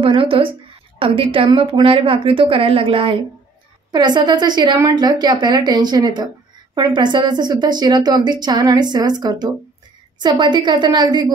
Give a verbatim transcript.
बनवतोस, अगदी टम्म फुगणारी भाकरी तो करायला लागला आहे. प्रसादाचा शिरा म्हटलं की आपल्याला टेन्शन येतं, पण प्रसादाचा सुद्धा शिरा तो अगदी छान आणि सहज करतो. चपाती करताना अगदी